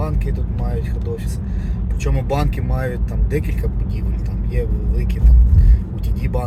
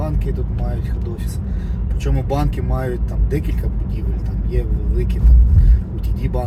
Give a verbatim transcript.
Банки тут мають хед-офіс. Причому банки мають там декілька будівель, там є великі там у ті ді банки.